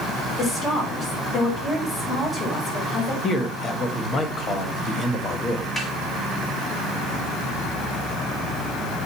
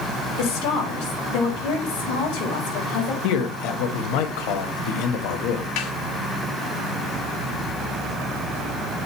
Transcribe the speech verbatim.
The stars, though appearing small to us because of... Here, at what we might call the end of our world.